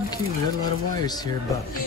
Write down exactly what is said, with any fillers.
Okay, we got a lot of wires here, but